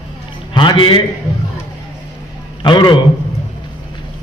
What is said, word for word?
ಹಾಗೆಯೇ ಅವರು